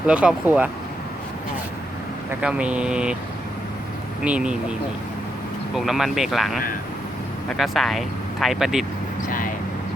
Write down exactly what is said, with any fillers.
รถครอบครัวแล้วก็มีนี่นี่นี่นี่บุกน้ำมันเบรกหลังแล้วก็สายไทยประดิษฐ์ใช่